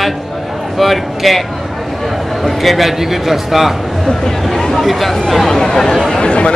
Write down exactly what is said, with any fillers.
¿Por qué? Porque me ha dicho que ya está. Y ya está.